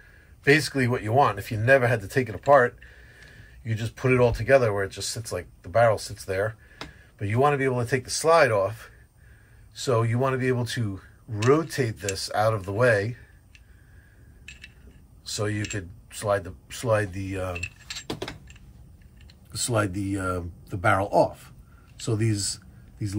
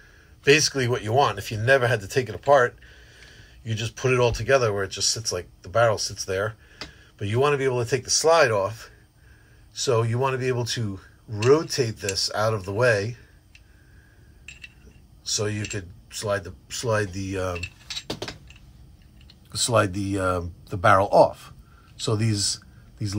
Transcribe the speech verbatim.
basically what you want. If you never had to take it apart, you just put it all together where it just sits like the barrel sits there. But you want to be able to take the slide off. So you want to be able to rotate this out of the way so you could slide the slide the um, slide the um, the barrel off. So these these